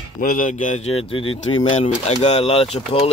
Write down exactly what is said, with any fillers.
What is up, guys? Jared three three three, man. I got a lot of Chipotle.